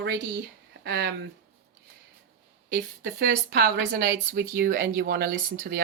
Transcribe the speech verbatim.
already, um, if the first pile resonates with you and you want to listen to the